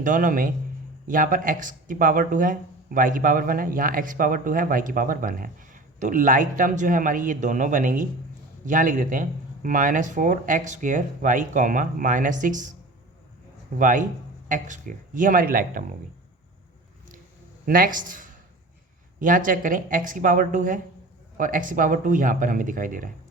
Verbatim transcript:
दोनों में यहाँ पर x की पावर टू है, y की पावर वन है, यहाँ x की पावर टू है, y की पावर वन है। तो लाइक टर्म जो है हमारी ये दोनों बनेंगी। यहाँ लिख देते हैं minus four x square Y comma minus six Y x square, ये हमारी लाइक टर्म होगी। नेक्स्ट यहाँ चेक करें, x की पावर टू है और x की पावर टू यहाँ पर हमें दिखाई दे रहा है।